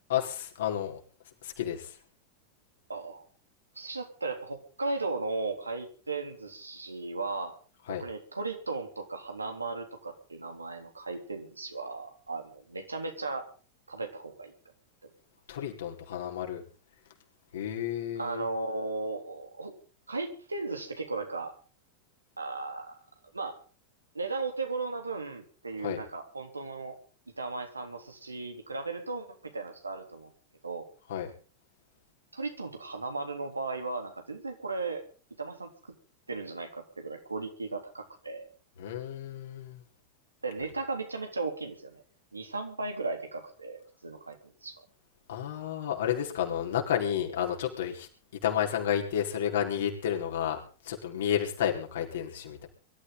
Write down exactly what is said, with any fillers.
あ、す、あの、好きです。あ、好きだったら北海道の回転寿司は、はい。特にトリトンとか花丸とかっていう名前の回転寿司は、あの、めちゃめちゃ食べた方がいいかって思います。トリトンと花丸。へあのえ。ー回転寿司って結構なんか、あーまあ、値段お手頃な分っていう、なんはい。か、本当の板前さんの寿司に比べると、みたいなのちょっとあると思うんですけど、はい。トリトンとか花丸の場合は、なんか全然これ、板前さん作ってるんじゃないかってぐらいクオリティが高くて、うーん。で、ネタがめちゃめちゃ大きいんですよね。に、さんばいぐらいでかくて、普通の回転寿司は。ああ、あれですか、あの、中に、あの、ちょっとひ板前さんがいて、それが握ってるのが、ちょっと見えるスタイルの回転寿司みたい。